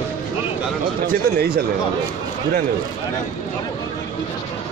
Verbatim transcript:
से तो नहीं चलेगा, बुरा नहीं।